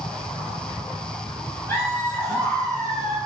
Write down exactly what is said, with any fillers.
(no speech)